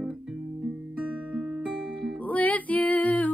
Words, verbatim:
with you.